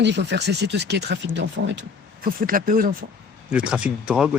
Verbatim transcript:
Il faut faire cesser tout ce qui est trafic d'enfants et tout. Il faut foutre la paix aux enfants. Le trafic de drogue